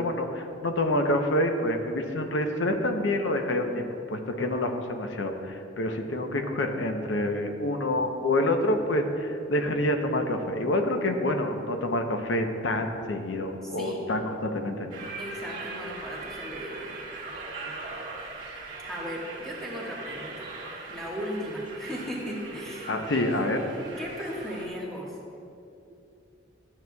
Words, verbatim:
bueno, no tomo el café y pueden vivir sin redes también lo dejaría un tiempo, puesto que no la uso demasiado. Pero si tengo que escoger entre uno o el otro, pues dejaría de tomar café. Igual creo que es bueno no tomar café tan seguido o Sí, tan constantemente. exacto, es bueno para tu salud. A ver, yo tengo otra pregunta. La última. Ah, sí, a ver. ¿Qué preferías vos?